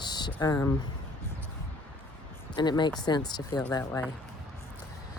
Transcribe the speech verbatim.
Um, and it makes sense to feel that way.